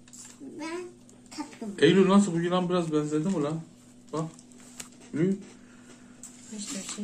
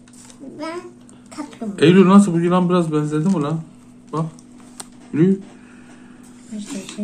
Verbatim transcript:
Ben tatlım. Eylül nasıl bu yılan biraz benzedi mi lan? Bak. Yürü.